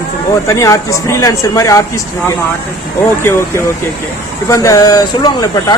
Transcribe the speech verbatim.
ஓ தனி artist freelancer மாதிரி artist. ஆமா artist. Okay okay okay okay. இப்போ அந்த சொல்லுவாங்களே இப்போ